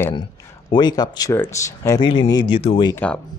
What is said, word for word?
Wake up, church. I really need you to wake up.